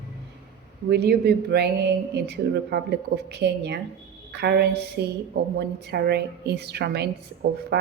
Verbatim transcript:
Will you be bringing into Republic of Kenya currency or monetary instruments of